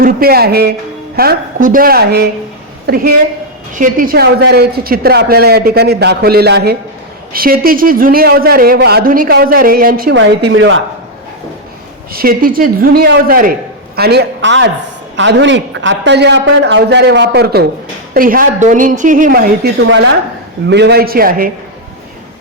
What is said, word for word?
खुरपे आहे, हा कुदळ आहे. तर हे शेतीच्या अवजाराचे चित्र आपल्याला या ठिकाणी दाखवलेलं आहे. शेतीची जुनी अवजारे व आधुनिक अवजारे यांची माहिती मिळवा. शेतीची जुनी अवजारे आणि आज आधुनिक आता जे आपण अवजारे वापरतो तर ह्या दोन्हींची ही माहिती तुम्हाला मिळवायची आहे.